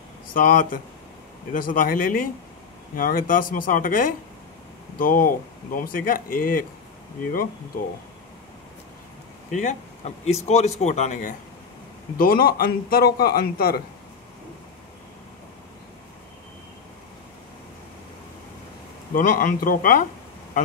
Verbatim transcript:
सात, इधर से दाहिने ले ली, यहाँ के दस में से आठ गए दो, दो में से क्या एक, जीरो दो। ठीक है, अब इसको और इसको हटाने गए, दोनों अंतरों का अंतर दोनों अंतरों का